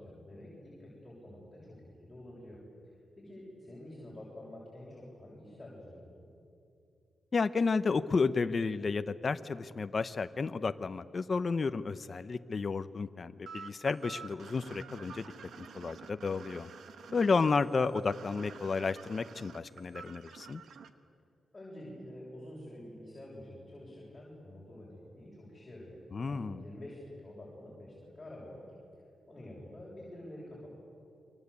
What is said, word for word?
demek dikkat toplamakta çok etkili olabiliyor. Peki senin için odaklanmak en çok hangi işlerde zor oluyor? Ya genelde okul ödevleriyle ya da ders çalışmaya başlarken odaklanmakta zorlanıyorum. Özellikle yorgunken ve bilgisayar başında uzun süre kalınca dikkatim kolayca da dağılıyor. Böyle anlarda odaklanmayı kolaylaştırmak için başka neler önerirsin? Öncelikle uzun süre bilgisayar başında çalışırken Pomodoro tekniği çok işe yarıyor. Yani Hmm, yirmi beş dakika odaklanıp beş dakika ara vermek. Onun yanında bildirimleri kapatıp